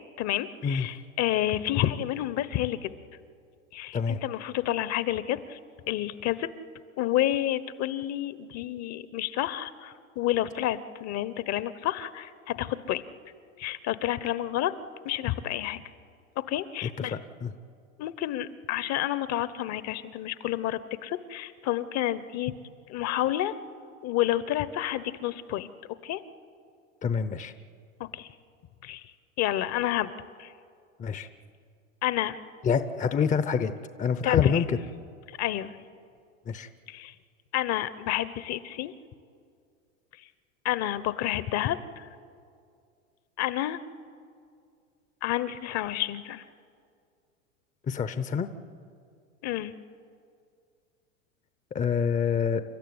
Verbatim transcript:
تمام. امم آه في حاجه منهم بس هي اللي كذب. تمام. انت المفروض تطلع الحاجه اللي كذب الكذب وتقول لي دي مش صح، ولو طلعت ان انت كلامك صح هتاخد بوينت، لو طلع كلامك غلط مش هتاخد اي حاجه. اوكي. بس اتفق. مم. ممكن عشان انا متعاطفه معاك عشان انت مش كل مره بتكسب، فممكن اديك محاوله ولو طلعت صح هديك نص بوينت. اوكي. تمام ماشي اوكي يلا انا هبدا. ماشي. انا يعني هتقولي ثلاث حاجات انا المفروض حاجه ثلاث منهم حاجات. كده. ايوه. ماشي. انا بحب سي اف سي، انا بكره الذهب، انا عندي تسعة وعشرين سنه. تسعة وعشرين سنه. امم آه